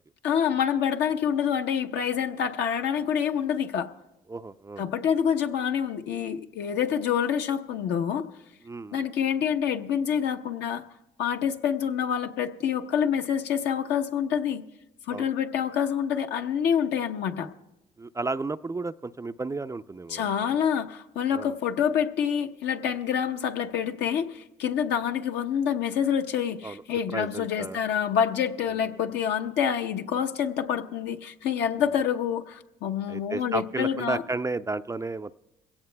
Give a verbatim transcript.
ఆ! మనం పెడతానికి ఉండదు. అంటే ఈ ప్రైజ్ ఎంత అట్లా అడగడానికి కూడా ఏమి ఉండదిక. ఓహో! ఆ! కాబట్టి అది కొంచెం బానే ఉంది. ఈ ఏదైతే జ్యువెల్లరీ షాప్ ఉందో, హ్మ్. దానికేంటి అంటే అడ్మిన్సే గాకుండా పార్టిసిపెంట్స్ ఉన్న వాళ్ళ ప్రతి ఒక్కళ్ళు మెసేజ్ చేసే అవకాశం ఉంటది. అవును. ఫోటోలు పెట్టే అవకాశం ఉంటది. అన్నీ ఉంటాయన్నమాట. హ్మ్. అలాగున్నప్పుడు గూడా కొంచెం ఇబ్బందిగానే ఉంటుందేమో గదా! చాలా. ఆ! వాళ్ళొక ఫోటో పెట్టి ఇలా పది గ్రామ్స్ అట్లా పెడితే కింద దానికి వంద మెసేజ్‌లొచ్చాయి. అవును. ఈ ఎనిమిది ప్రైస్ గ్రామ్స్‌లో ఎంత? చేస్తారా? బడ్జెట్ హ్మ్. లేకపోతే అంతే ఇది కాస్ట్ ఎంత పడుతుంది? ఎంత తరుగు? అమ్మో! అయితే షాప్‌కెళ్ళకుండా లిటరల్‌గా అక్కడనే దాంట్లోనే మొత్తం